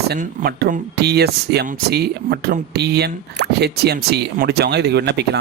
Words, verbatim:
டிஎன்எஸ்என் மற்றும் டிஎஸ்எம்சி மற்றும் டிஎன்ஹெச்எம்சி முடித்தவங்க இதுக்கு விண்ணப்பிக்கலாம்.